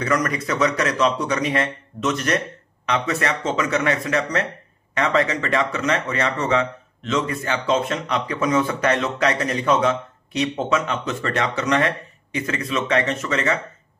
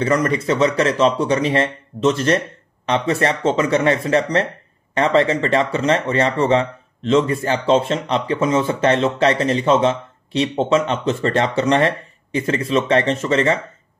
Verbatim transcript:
Background में ठीक से वर्क करे तो आपको करनी है दो चीजें। आपको इस ऐप को ओपन करना है, रिसेंट ऐप में ऐप आइकन पे टैप करना है और यहाँ पे होगा लॉक दिस ऐप का ऑप्शन। आपके फोन में हो सकता है लॉक का आइकन लिखा होगा कीप ओपन, आपको इस पर टैप करना है। इस तरीके से लॉक का आइकन शो करेगा।